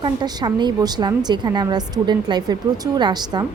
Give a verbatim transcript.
দোকানটার সামনেই বসলাম যেখানে আমরা স্টুডেন্ট লাইফে প্রচুর আসতাম।